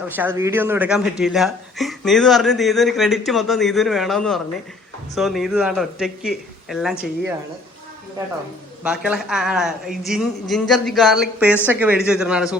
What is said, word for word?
പക്ഷെ അത് വീഡിയോ ഒന്നും എടുക്കാൻ പറ്റിയില്ല. നീതു പറഞ്ഞു നീതുവിന് ക്രെഡിറ്റ് മൊത്തം നീതുവിന് വേണമെന്ന് പറഞ്ഞ്. സോ നീതു താണ്ട ഒറ്റയ്ക്ക് എല്ലാം ചെയ്യുകയാണ് കേട്ടോ. ബാക്കിയുള്ള ജിഞ്ചർ ഗാർലിക് പേസ്റ്റ് ഒക്കെ മേടിച്ച് വെച്ചിട്ടുണ്ടാണ്.